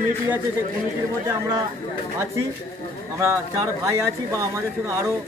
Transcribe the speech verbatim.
committee আছে, সেই কমিটির মধ্যে আমরা আছি, আমরা চার ভাই আছি বা আমাদের সঙ্গে আরও